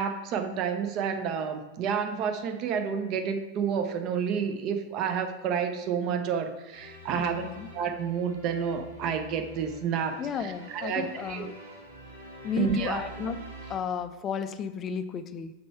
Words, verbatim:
app sometimes, and uh, yeah, unfortunately, I don't get it too often. Only if I have cried so much or I have a bad mood, then uh, I get these naps. Yeah, I And I think tell uh, you, me too. I yeah. cannot uh, fall asleep really quickly.